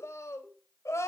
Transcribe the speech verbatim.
(no speech)